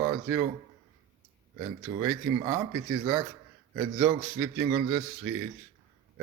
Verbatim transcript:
about you. And to wake him up, it is like a dog sleeping on the street.